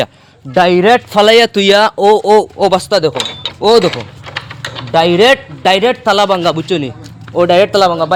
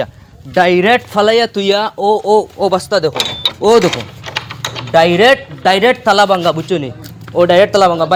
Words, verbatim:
Direct ফালাইয়া তুইয়া ও ও অবস্থা দেখো, ও দেখো ডাইরেক্ট ডাইরেক্ট তালা ভাঙ্গা, বুঝছো নি? ও ডাইরেক্ট তালা ভাঙ্গা।